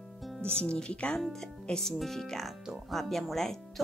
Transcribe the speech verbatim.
di significante e significato abbiamo letto